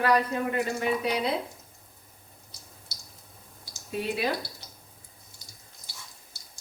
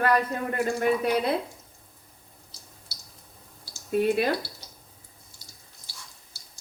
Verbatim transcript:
പ്രാവശ്യം കൂടെ ഇടുമ്പോഴത്തേന് തീരും.